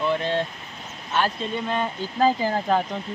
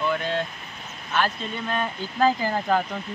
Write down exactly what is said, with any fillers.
और आज के लिए मैं इतना ही कहना चाहता हूँ कि